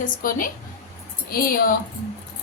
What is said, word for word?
చేసుకొని ఈ